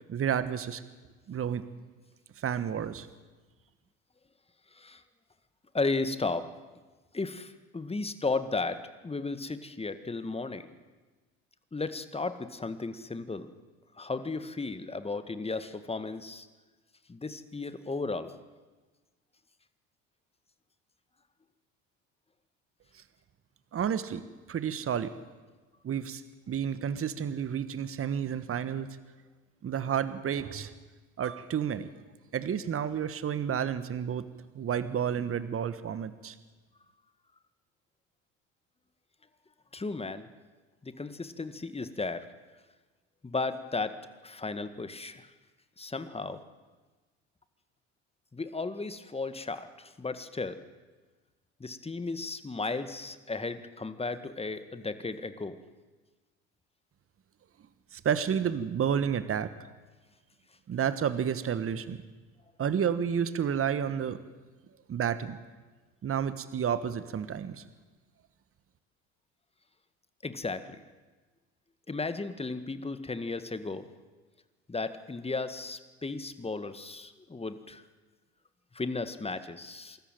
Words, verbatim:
Virat versus Rohit fan wars. Array, stop. If we start that, we will sit here till morning. Let's start with something simple. How do you feel about India's performance this year overall? Honestly, pretty solid. We've s- been consistently reaching semis and finals. The heartbreaks are too many. At least now we are showing balance in both white ball and red ball formats. True, man. The consistency is there. But that final push, somehow, we always fall short. But still, this team is miles ahead compared to a, a decade ago. Especially the bowling attack. That's our biggest evolution. Earlier we used to rely on the batting. Now it's the opposite sometimes. Exactly. Imagine telling people ten years ago that India's pace bowlers would win us matches.